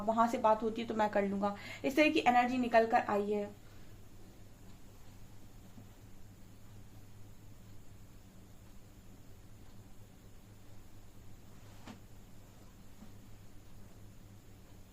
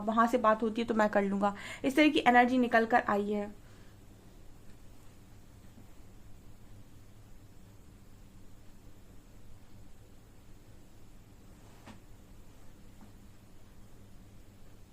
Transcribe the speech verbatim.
वहां से बात होती है तो मैं कर लूंगा, इस तरह की एनर्जी निकल कर आई है।